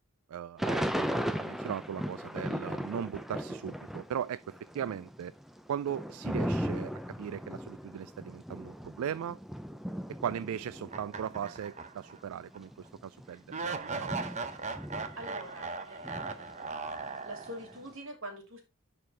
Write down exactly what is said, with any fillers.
Uhm, una cosa per non buttarsi subito, però ecco effettivamente quando si riesce a capire che la solitudine sta diventando un problema e quando invece è soltanto una fase da superare, come in questo caso prendersi un po'. Allora, ehm, la solitudine quando tu